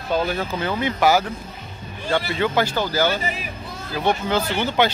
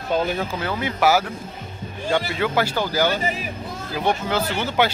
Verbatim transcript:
Paula já comeu uma empada, já pediu o pastel dela. Eu vou pro meu segundo pastel.